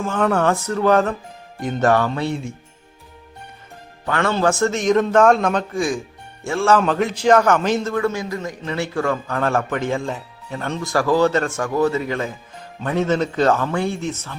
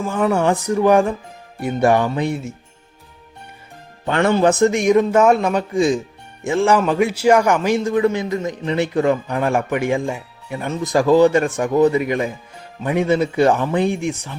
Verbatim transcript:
ஆசீர்வாதம் இந்த அமைதி. பணம் வசதி இருந்தால் நமக்கு எல்லாம் மகிழ்ச்சியாக அமைந்துவிடும் என்று நினைக்கிறோம். ஆனால் அப்படி அல்ல. என் அன்பு சகோதர சகோதரிகளே, மனிதனுக்கு அமைதி